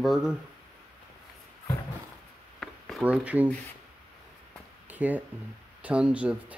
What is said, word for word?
Burger, broaching kit, and tons of